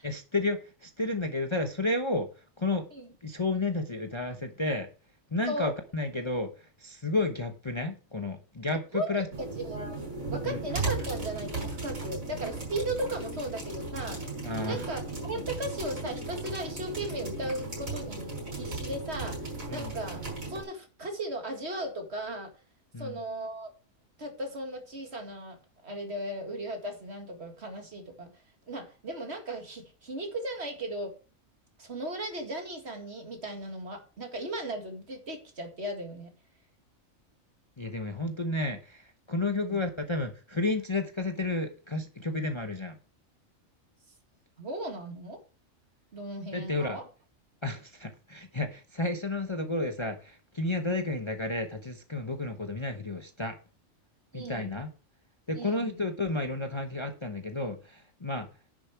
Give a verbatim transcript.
え、知ってるよ。知ってるんだけど、ただそれを、このうん。少年たちに歌わせて、なんかわかそんないけど、すごいギャップね。この、ギャう。本ッププラス、人たちは分かってなかったんじゃないかな、深く。だからスピードとかもそうだけどさ、なんあか変わった歌詞をさ、ひたすら一生懸命歌うことに必死でさ、ー、うん、なんかそんな歌詞の味わうとか、そうん、のたったそんな小さなあれで売り渡すなんとか悲しいとか、な、でもなんかひ皮肉じゃないけど、その裏でジャニーさんにみたいなのもあなんか今になると出てきちゃって嫌だよね。いやでもね、ほんとにね、この曲は多分フリンチで使わせてる歌詞曲でもあるじゃん。そうなの？どのだってほら、辺が？あのさ、いや、最初のさ、ところでさ、君は誰かに抱かれ、立ちすくむ僕のこと見ないふりをした。みたいうんな。で、このうん人と、まあ、いろんな関係があったんだけど、まあ、